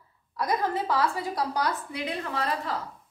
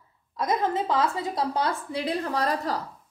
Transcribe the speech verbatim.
अगर हमने पास में जो कंपास निडल हमारा था